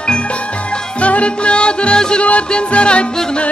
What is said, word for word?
سهرتنا عطر راجل ودي زرعت بغنى